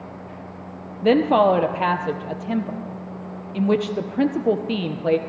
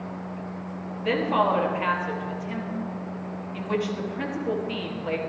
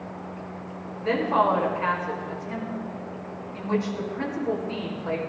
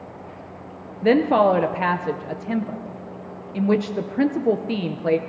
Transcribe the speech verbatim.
Then followed a passage, a tempo, in which the principal theme played